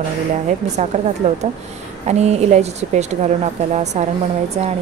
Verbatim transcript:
बनवलेले आहेत. मी साखर घातलं होतं आणि इलायचीची पेस्ट घालून आपल्याला सारण बनवायचं आहे आणि